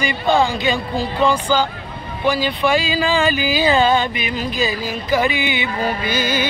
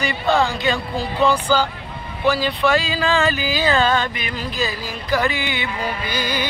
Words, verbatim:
Zipange kunkosa kwenye fainali ya bimgeni karibu bi